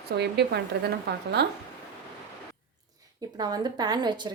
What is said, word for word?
So எப்படி பண்ணுறதுன்னு பார்க்கலாம். இப்போ நான் வந்து பேன் வச்சுருக்கேன்.